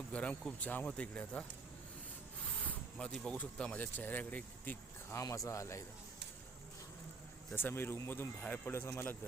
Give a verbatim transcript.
गरम खूप जाम होतं इकडे आता. मग ती बघू शकता माझ्या चेहऱ्याकडे किती घाम असा आला आहे. जसं मी रूममधून बाहेर पडलो असं मला